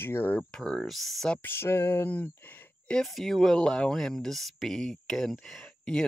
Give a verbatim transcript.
your perception if you allow him to speak, and you